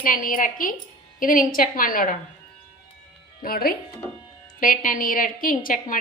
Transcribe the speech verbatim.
ನೀರು ಹಾಕಿ ಇದನ್ನ ಹಿಂಗೆ ಚೆಕ್ ಮಾಡಿ ನೋಡೋಣ. ನೋಡಿರಿ, ಪ್ಲೇಟ್ನ ನೀರು ಹಾಕಿ ಹಿಂಗೆ ಚೆಕ್ ಮಾಡಿ